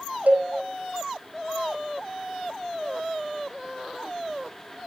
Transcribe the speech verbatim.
(no speech)